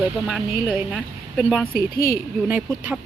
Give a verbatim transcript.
สวยประมาณนี้เลยนะเป็นบอลสีที่อยู่ในพุทธ